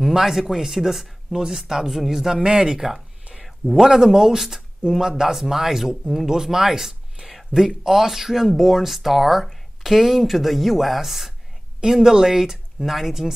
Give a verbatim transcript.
mais reconhecidas nos Estados Unidos da América. One of the most, uma das mais, ou um dos mais. The Austrian-born star came to the U S in the late nineteen